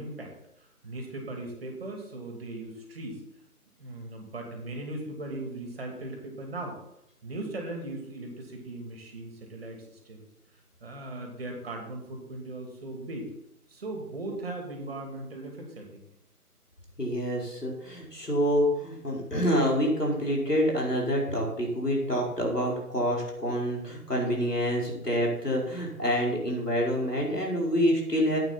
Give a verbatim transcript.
impact. Newspaper use paper, so they use trees. Mm, but many newspaper use recycled paper now. News channel use electricity, machines, satellite systems. Uh, their carbon footprint is also big. So both have environmental effects, I think. Yes, so um, we completed another topic. We talked about cost, con convenience, depth, and environment, and we still have